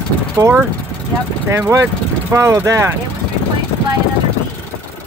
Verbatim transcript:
Four? Yep. And what followed that? It was replaced by another bee.